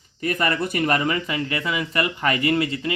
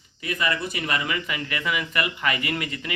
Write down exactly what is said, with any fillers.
तो ये सारा कुछ environment, sanitation and self hygiene में जितने